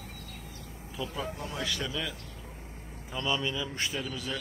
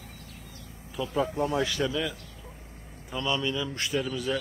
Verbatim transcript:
topraklama işlemi tamamıyla müşterimize